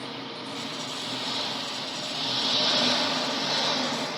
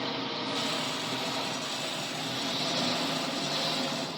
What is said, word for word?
(no speech)